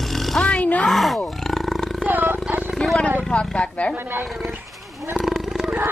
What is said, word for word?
I know. So, you want to go talk back there?